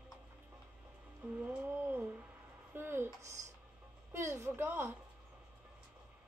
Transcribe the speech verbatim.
Whoa. Who's? Who's forgot?